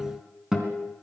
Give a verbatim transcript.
(no speech)